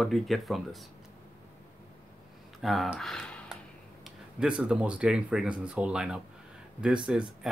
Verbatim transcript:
What do we get from this? Uh, this is the most daring fragrance in this whole lineup. This is